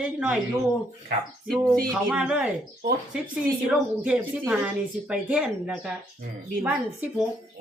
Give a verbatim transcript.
หน่อยอยู่อยู่เขามาเลยโอ้สิบสี่สิลงกรุงเทพสิบห้านี่สิไปเท่นแล้วก็บ้านสิบหก